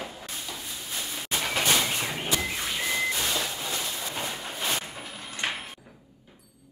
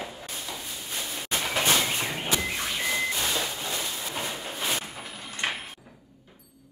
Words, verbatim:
(no speech)